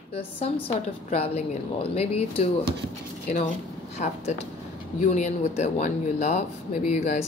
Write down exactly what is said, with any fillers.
There's some sort of traveling involved, maybe to, you know, have that union with the one you love. Maybe you guys